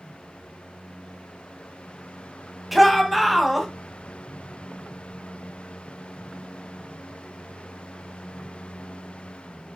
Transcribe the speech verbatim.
Come on!